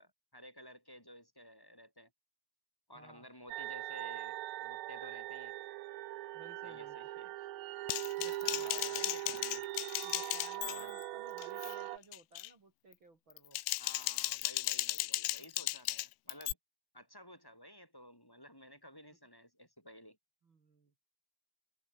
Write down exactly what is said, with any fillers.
हरे colour के जो इसके रहते हैं, और हाँ अंदर मोती जैसे बुट्टे तो रहते ही हैं। बिल्कुल सही है, बिल्कुल। सही है। जो अच्छा वो तो है ये तो जो जो काला हाँ वाला मतलब वो हरे कलर का जो होता है ना भुट्टे के ऊपर वो। हाँ, वही वही वही वही वही सोचा था यार, मतलब अच्छा पूछा भाई, ये तो मतलब मैंने कभी नहीं सुना है ऐसी पहेली। हम्म